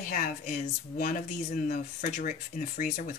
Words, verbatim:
I have is one of these in the refrigerator, in the freezer with